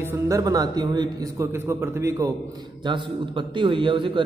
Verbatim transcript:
सुंदर बनाती हुई इसको किसको पृथ्वी को जहाँ से उत्पत्ति हुई है उसे